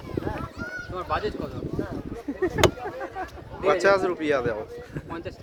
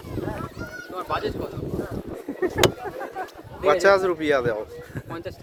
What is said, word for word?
তোমার বাজেট কত? পঞ্চাশ রুপিয়া দাও। পঞ্চাশ